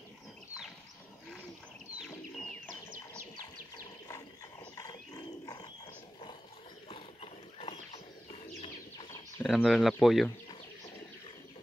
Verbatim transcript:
Dándole el apoyo.